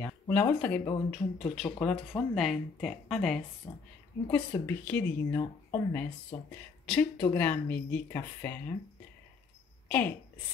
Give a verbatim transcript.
Una volta che abbiamo aggiunto il cioccolato fondente, adesso in questo bicchierino ho messo cento grammi di caffè e